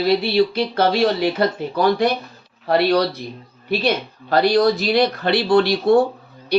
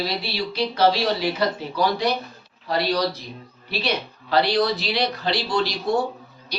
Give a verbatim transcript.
द्विवेदी युग के कवि और लेखक थे। कौन थे? हरिऔध जी। ठीक है, हरिऔध जी ने खड़ी बोली को